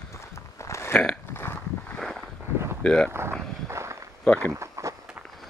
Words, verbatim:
Yeah. Fucking